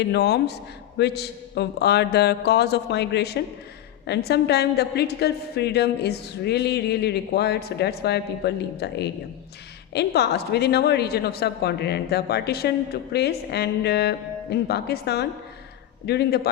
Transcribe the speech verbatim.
norms which are the cause of migration, and sometimes the political freedom is really really required, so that's why people leave the area. In past, within our region of subcontinent, the partition took place, and uh, in Pakistan during the